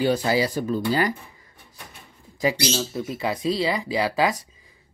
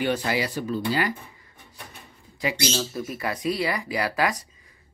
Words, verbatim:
video saya sebelumnya, cek di notifikasi ya di atas.